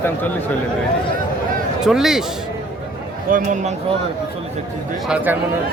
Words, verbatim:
চল্লিশ হইলে চল্লিশ কয় মন মাংস হবে চল্লিশ সাড়ে চার মন